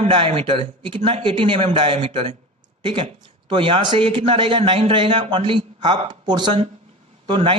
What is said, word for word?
Diameter है, ये कितना अठारह एम एम डायमीटर है, ठीक है। तो यहां से ये कितना रहेगा, नाइन रहेगा, ओनली हाफ पोर्शन, तो नाइन